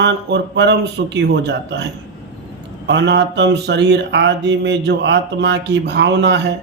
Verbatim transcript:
और परम सुखी हो जाता है। अनात्म शरीर आदि में जो आत्मा की भावना है